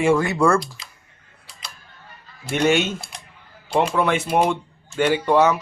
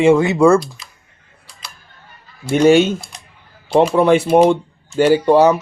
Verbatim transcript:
yung reverb, delay, compromise mode, direct to amp,